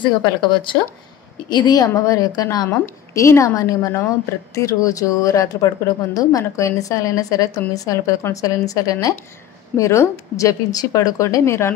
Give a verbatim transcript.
ఈజీగా పలకవచ్చు. ఇది అమ్మవారి యొక్క నామం. ఈ నామాన్ని మనం ప్రతిరోజు రాత్రి పడుకునే ముందు మనకు ఎన్నిసార్లు అయినా సరే, తొమ్మిది సార్లు పదకొండు సార్లు ఎన్నిసార్లు అయినా మీరు జపించి పడుకోండి. మీరు